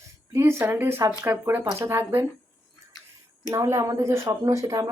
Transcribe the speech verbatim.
please চ্যানেলটিকে subscribe করে পাশে থাকবেন, নাহলে আমাদের যে স্বপ্ন সেটা আমরা